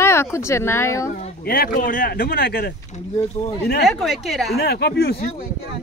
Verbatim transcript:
Aya kuje nayo. Yeko ndumuna ngere. Ine. Yeko wekera. Ine kwa piusi.